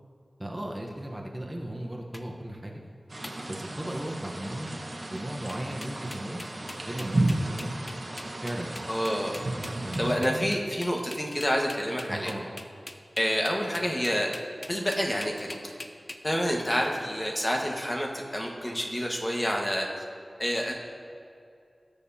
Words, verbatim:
فآه، قالت لي كده بعد كده: "أيوه، هو مجرّد طبق وكل حاجة، بس الطبق دوّة معمول بنوع معيّن أنتِ كمان لازم تجرّبيه." فعلًا. آه. طب أنا في في نقطتين كده عايز أكلّمك عليهم. آه. آآ أول حاجة هي هل بقى يعني كان دايمًا أنت عارف ال ساعات الحماة بتبقى ممكن شديدة شوية على آآ